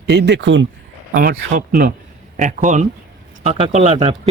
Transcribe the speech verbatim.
এই দেখুন আমার স্বপ্ন, এখন পাকা কলাটা